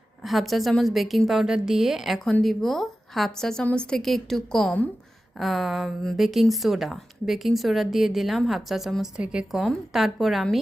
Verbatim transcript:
Half চা চামচ baking powder দিয়ে এখন দিব হাফ চা চামচ থেকে একটু কম বেকিং সোডা বেকিং সোডা দিয়ে দিলাম হাফ চা চামচ থেকে কম। তারপর আমি